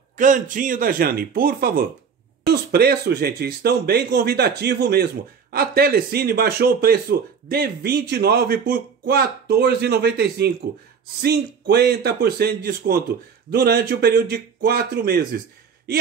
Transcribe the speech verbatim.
Cantinho da Jane, por favor. E os preços, gente, estão bem convidativos mesmo. A Telecine baixou o preço de vinte e nove reais por quatorze reais e noventa e cinco centavos. cinquenta por cento de desconto durante o período de quatro meses.